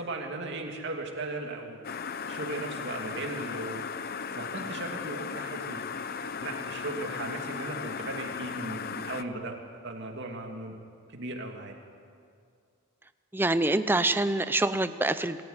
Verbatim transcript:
طبعا ان انا ايه مش حابب اشتغل او الشغل نفسه بقى ممل وفقدت شغفي ناحيه الشغل وحماسي جدا كنت بادئ فيه من اول ما بدات فالموضوع ما كبير قوي معايا. يعني أنت عشان شغلك بقى في الب